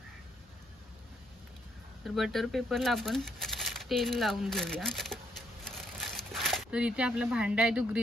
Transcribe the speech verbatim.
तर बटर पेपरला आपण तेल लावून घेऊया. तर इथे आपला भांडा आहे तो ग्रीस